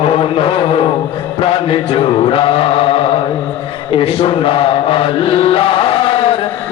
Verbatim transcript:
প্রাণ জোড়ায় এসো না আল্লাহ